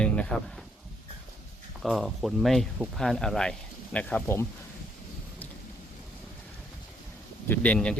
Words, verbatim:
หนึ่งนะครับก็คนไม่พลุกพล่านอะไรนะครับผมจุดเด่นอย่างที่